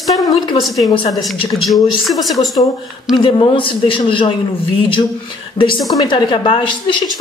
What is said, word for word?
Espero muito que você tenha gostado dessa dica de hoje. Se você gostou, me demonstre deixando o joinha no vídeo. Deixe seu comentário aqui abaixo. Deixa eu te